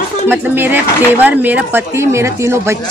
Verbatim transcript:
मतलब मेरे देवर, मेरा पति, मेरे तीनों बच्चे